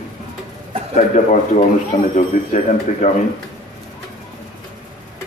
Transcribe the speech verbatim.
চারটা পাঁচটি অনুষ্ঠানে যোগ দিচ্ছি। এখান থেকে আমি